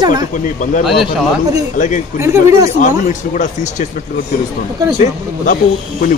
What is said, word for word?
పట్టుకొని బంగారు ఆభరణాలు అలాగే కొన్ని ఆర్నమెంట్స్ కూడా సీజ్ చేసినట్లు తెలుస్తుంది. దాదాపు కొన్ని